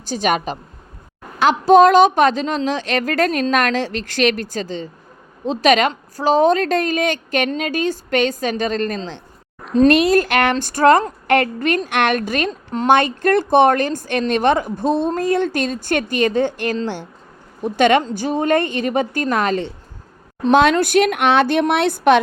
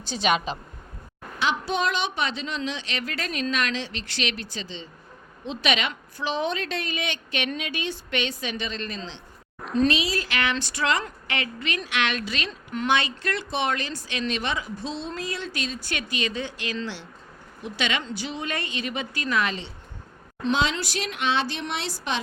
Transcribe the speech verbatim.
ചാട്ടം. അപ്പോളോ പതിനൊന്ന് എവിടെ നിന്നാണ് വിക്ഷേപിച്ചത്? ഉത്തരം ഫ്ലോറിഡയിലെ കെന്നഡി സ്പേസ് സെന്ററിൽ നിന്ന്. Neil Armstrong, Edwin Aldrin, Michael Collins എന്നിവർ ഭൂമിയിൽ തിരിച്ചെത്തിയത് എന്ന്? ഉത്തരം ജൂലൈ ഇരുപത്തിനാല്. മനുഷ്യൻ ആദ്യമായി സ്പർശ